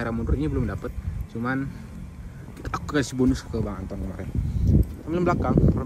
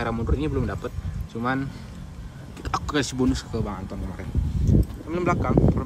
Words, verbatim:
Cara mundur ini belum dapat, cuman kita aku kasih bonus ke Bang Anton kemarin. Sambil belakang